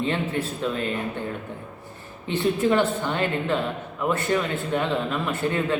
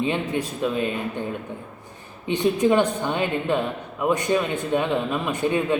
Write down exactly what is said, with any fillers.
ನಿಯಂತ್ರಿಸುತ್ತವೆ ಅಂತ ಹೇಳುತ್ತಾರೆ. ಈ ಸ್ವಿಚ್ಗಳ ಸಹಾಯದಿಂದ ಅವಶ್ಯವೆನಿಸಿದಾಗ ನಮ್ಮ ಶರೀರದಲ್ಲಿ